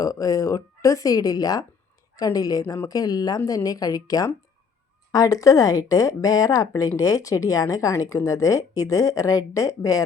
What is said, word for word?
ഒട്ടും സീഡില്ല. കണ്ടില്ലേ, നമുക്ക് എല്ലാം തന്നെ കഴിക്കാം. അടുത്തതായിട്ട് ബെയർ ആപ്പിളിൻ്റെ ചെടിയാണ് കാണിക്കുന്നത്. ഇത് റെഡ് ബെയർ